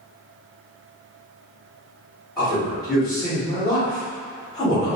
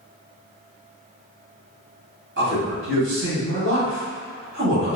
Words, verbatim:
Afterward, you've saved my life. I will not